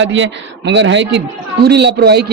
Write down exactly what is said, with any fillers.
दिए, मगर है कि पूरी लापरवाही